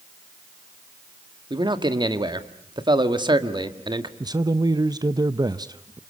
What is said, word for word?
We were not getting anywhere. The fellow was certainly an inc- The Southern leaders did their best,